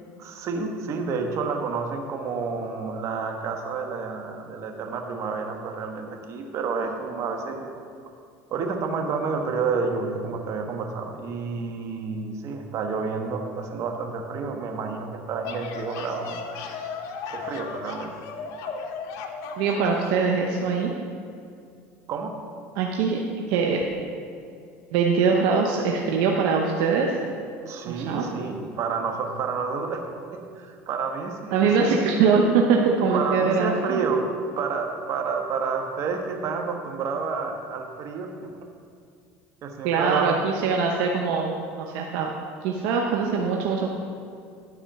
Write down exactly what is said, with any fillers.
Sí, sí, de hecho la conocen como la casa de la, de la eterna primavera, pues realmente aquí, pero es como a veces, ahorita estamos entrando en el periodo de lluvia, como te había conversado, y sí, está lloviendo, está haciendo bastante frío, me imagino que está en veintidós grados, qué frío totalmente. Frío para ustedes eso ahí. ¿Cómo? Aquí que veintidós grados es frío para ustedes. Sí, Allá. sí, para nosotros, para nosotros, para mí A sí, mí me hace sí, calor, como para que mí sí es verano. frío, para, para, para ustedes que están acostumbrados a- al frío, que siempre Claro, aquí llegan a ser como, no sé, hasta quizás cuando hace mucho, mucho